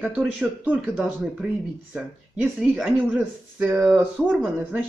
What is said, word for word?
которые еще только должны проявиться. Если их, они уже сорваны, значит,